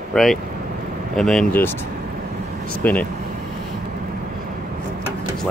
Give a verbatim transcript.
right? And then just spin it.